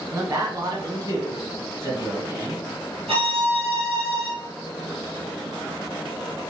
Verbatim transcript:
The back lot in two, said the okay.